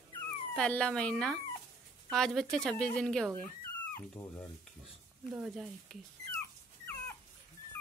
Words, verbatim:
पहला महीना आज बच्चे छब्बीस दिन के हो गए। दो हजार इक्कीस दो हजार इक्कीस